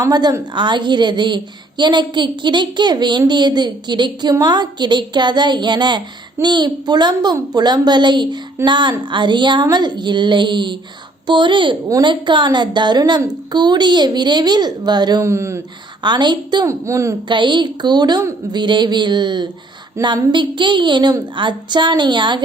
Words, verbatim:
தாமதம் ஆகிறது. எனக்கு கிடைக்க வேண்டியது கிடைக்குமா கிடைக்காதா என நீ புலம்பும் புலம்பலை நான் அறியாமல் இல்லை. பொறு, உனக்கான தருணம் கூடிய விரைவில் வரும். அனைத்தும் உன் கை கூடும் விரைவில். நம்பிக்கை எனும் அச்சாணியாக